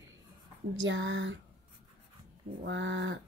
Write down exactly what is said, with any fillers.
Jawa